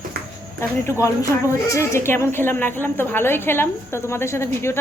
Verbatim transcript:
এখন একটু গল্প সল্প হচ্ছে যে কেমন খেলাম না খেলাম, তো ভালোই খেলাম। তো তোমাদের সাথে ভিডিওটা